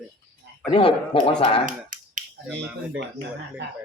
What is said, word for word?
อันนี้หกหกองศาอันนี้เพิ่งเด็ก